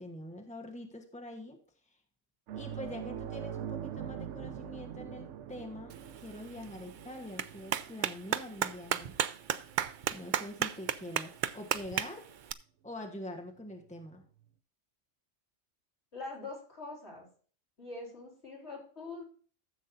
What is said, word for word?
tenía unos ahorritos por ahí. Y pues ya que tú tienes un poquito más de conocimiento en el tema, quiero viajar a Italia, quiero planear un viaje. No sé si te quiero o pegar o ayudarme con el tema. Las dos cosas. Y es un sí rotundo